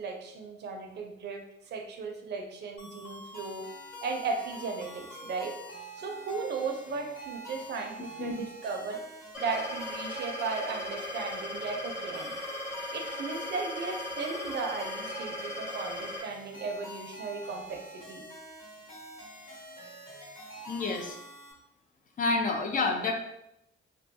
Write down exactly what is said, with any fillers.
selection, genetic drift, sexual selection, gene flow, and epigenetics, right? So, who knows what future scientists will discover that will reshape our understanding yet again? It feels like we are still in the early stages of understanding evolutionary complexity. Yes, and uh, yeah, that